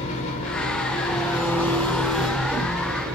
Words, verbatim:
(no speech)